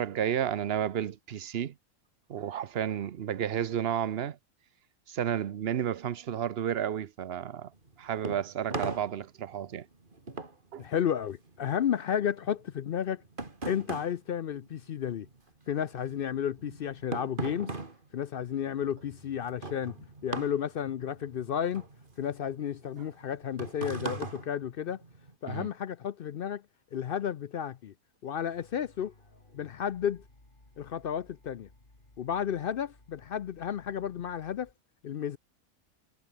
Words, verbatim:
الجاية أنا ناوي أبيلد بي سي، وحرفيا بجهز له نوعا ما. بس أنا بما إني بفهمش في الهاردوير قوي، فحابب أسألك على بعض الاقتراحات يعني. حلو قوي. اهم حاجه تحط في دماغك انت عايز تعمل البي سي ده ليه. في ناس عايزين يعملوا البي سي عشان يلعبوا جيمز، في ناس عايزين يعملوا بي سي علشان يعملوا مثلا جرافيك ديزاين، في ناس عايزين يستخدموه في حاجات هندسيه زي اوتوكاد وكده. فاهم حاجه تحط في دماغك الهدف بتاعك ايه، وعلى اساسه بنحدد الخطوات التانية. وبعد الهدف بنحدد اهم حاجه برضو مع الهدف الميزانيه.